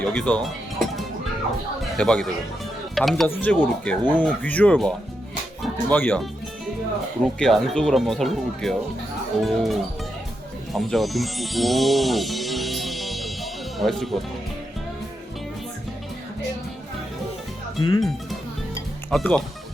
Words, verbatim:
여기서 대박이 되거든. 감자 수제 고를게. 오, 비주얼 봐. 대박이야. 그렇게 안쪽을 한번 살펴볼게요. 오, 감자가 듬뿍. 오, 맛있을 것 같아. 음, 아 뜨거.